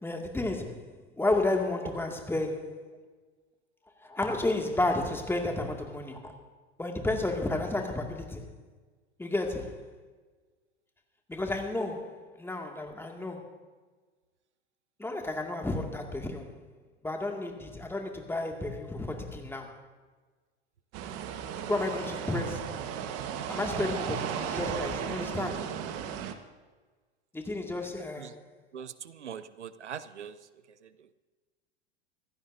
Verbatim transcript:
Yeah, the thing is, why would I want to go and spend? I'm not saying it's bad to spend that amount of money, but it depends on your financial capability. You get it? Because I know now that I know, not like I cannot afford that perfume, but I don't need it. I don't need to buy a perfume for forty K now. Who am I going to press? Am I spending the perfume? You understand? The thing is just. Uh, It was too much, but I had to just, like I said,